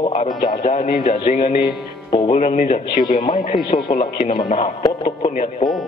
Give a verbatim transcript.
Aro jaja ni jajing ani bobol rang ni jatchiu be mai thai so ko lakhi na mana pot tok ko niat ko